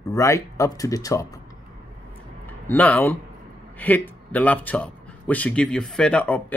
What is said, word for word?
right up to the top. Now hit the laptop, which should give you further up